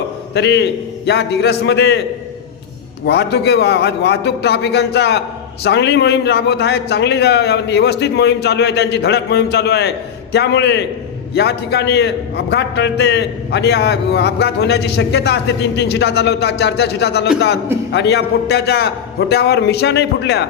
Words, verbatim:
तरी या दिग्रसमध्ये वाहतूक वाहतूक ट्रॅफिकांचा चांगली मोहीम राबवत आहे, चांगली व्यवस्थित मोहीम चालू आहे, त्यांची धडक मोहीम चालू आहे। त्यामुळे या ठिकाणी अपघात टळते आणि अपघात होण्याची शक्यता असते। तीन तीन शिटा चालवतात, चार चार शिटा चालवतात आणि या पोट्ट्याच्या होट्यावर मिशा नाही फुटल्या